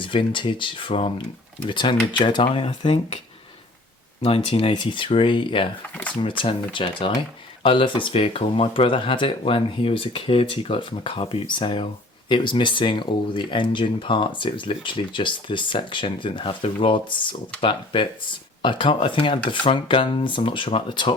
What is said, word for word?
Vintage from Return of the Jedi, I think. nineteen eighty-three, yeah, it's from Return of the Jedi. I love this vehicle. My brother had it when he was a kid. He got it from a car boot sale. It was missing all the engine parts. It was literally just this section. It didn't have the rods or the back bits. I can't. I think it had the front guns. I'm not sure about the top